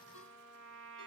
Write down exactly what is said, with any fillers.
(no speech)